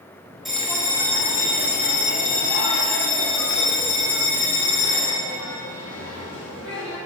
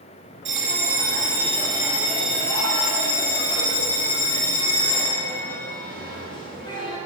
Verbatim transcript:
(no speech)